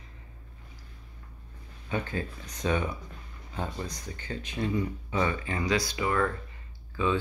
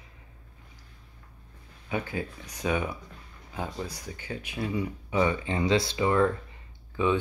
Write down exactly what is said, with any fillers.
Okay, so that was the kitchen. Oh, and this door goes